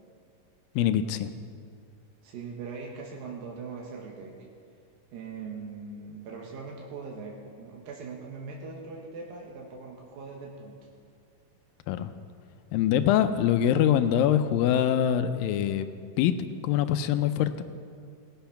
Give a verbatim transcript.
Mini pizzi. Sí, pero ahí es casi cuando tengo que hacer retake. Em, pero principalmente juego desde ahí. No- casi nunca me meto dentro del depa y tampoco nunca juego desde el punto. Claro. En Depa lo que he recomendado es jugar eh, Pit como una posición muy fuerte.